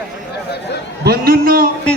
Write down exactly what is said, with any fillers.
बंधूंनो